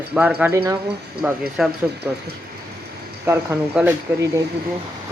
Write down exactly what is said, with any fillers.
બહાર કાઢી નાખું, બાકી સાફ સુફ તો કારખાનું કાલે જ કરી નાખ્યું હતું.